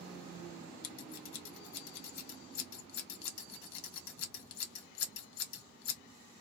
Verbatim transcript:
(no speech)